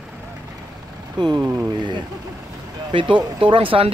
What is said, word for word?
Uh, itu itu orang Sandi.